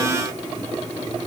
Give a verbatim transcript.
(no speech)